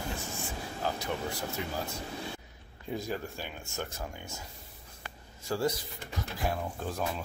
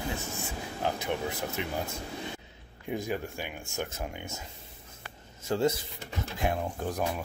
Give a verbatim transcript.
This is October, so three months. Here's the other thing that sucks on these. So this panel goes on